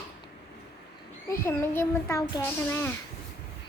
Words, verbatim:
ไม่เห็นมันยืนบนเตาแก๊สทำไมอ่ะ